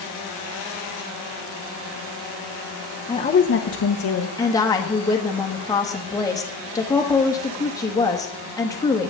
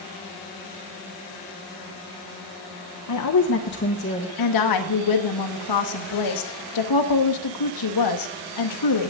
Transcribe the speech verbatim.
I always met between Tilly and I who with them on the crossing placed, to proposed to Fucci was, and truly